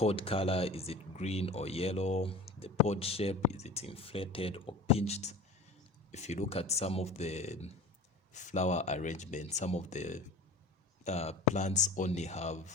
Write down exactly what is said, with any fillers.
pod color, is it green or yellow? The pod shape, is it inflated or pinched? If you look at some of the flower arrangement, some of the uh, plants only have